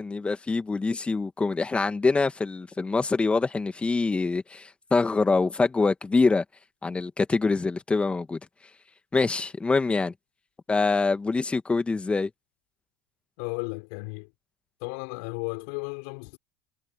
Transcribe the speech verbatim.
ان يبقى فيه بوليسي وكوميدي. احنا عندنا في ال- في المصري واضح ان في ثغرة وفجوة كبيرة عن الكاتيجوريز اللي بتبقى موجودة. ماشي، المهم يعني، فبوليسي وكوميدي ازاي؟ اقول لك يعني، طبعا انا هو واحد وعشرين جامب